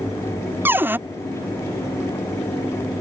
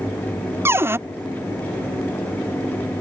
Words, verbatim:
(no speech)